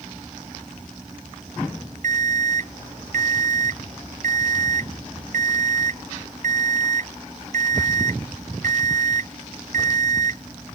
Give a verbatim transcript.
(no speech)